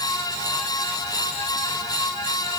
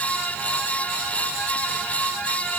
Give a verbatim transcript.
(no speech)